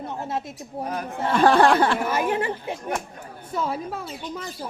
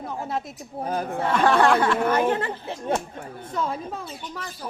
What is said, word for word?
Ako natitipuhan ko sa... Ayan ang technique. So, halimbawa, pumasok.